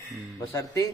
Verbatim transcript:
बशर्ते